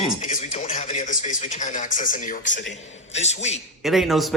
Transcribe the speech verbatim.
because we don't have any other space we can access in New York City. This week. It ain't no space.